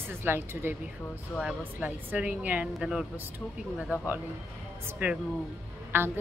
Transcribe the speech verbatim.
This is like today before, so I was like sitting and the Lord was talking with the Holy Spirit moon, and